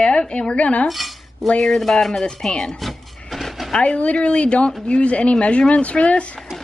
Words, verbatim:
And we're gonna layer the bottom of this pan. I literally don't use any measurements for this.